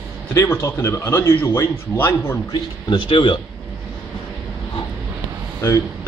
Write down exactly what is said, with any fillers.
Today we're talking about an unusual wine from Langhorne Creek in Australia. Now,